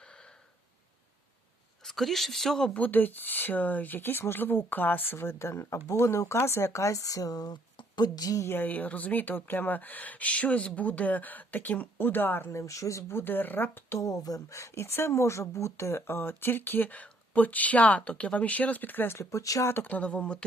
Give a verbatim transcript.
Скоріше всього, будуть якийсь, можливо, указ видан, або не указ, а якась подія, розумієте, от прямо щось буде таким ударним, щось буде раптовим. І це може бути тільки початок, я вам ще раз підкреслю, початок на новому тижні.